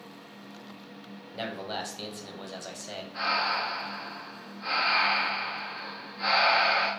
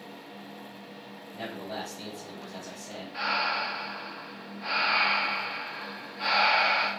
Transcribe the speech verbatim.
Nevertheless, the incident was, as I said,